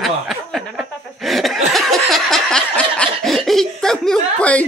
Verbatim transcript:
Dame un país.